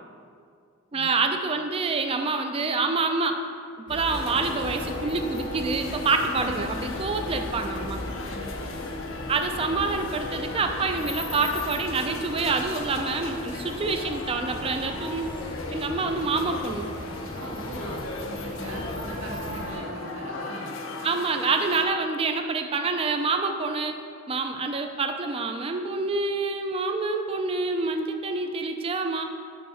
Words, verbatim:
அ அதுக்கு வந்து எங்க அம்மா வந்து, "ஆமா, ஆமா. இப்பதான் வாலிப வயசு துள்ளி குதிக்குது. இப்ப பாட்டு பாடுது." அப்படி கோவத்துல இருப்பாங்க அம்மா. அத சமாதானப்படுத்துறதுக்கு அப்பா இவங்கலாம் பாட்டு பாடி நகைச்சுவை அதுவும் இல்லாம சிச்சுவேஷனுக்கு தகுந்தாப்புல இந்த தும் எங்க அம்மா வந்து மாமா பொண்ணு. ஆமாங்க. அதனால வந்து என்ன பண்ணியிருப்பாங்க, அந்த மாமா பொண்ணு மாம் அந்த படத்துல மாமன் பொண்ணு, மாமன் பொண்ணு மஞ்சள் தண்ணி தெளிச்சா மா